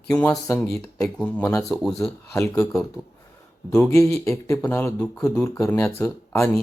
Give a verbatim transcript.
किंवा संगीत ऐकून मनाचं ओझं हलकं करतो. दोघेही एकटेपणाला दुःख दूर करण्याचं आणि